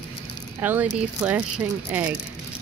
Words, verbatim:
L E D flashing egg.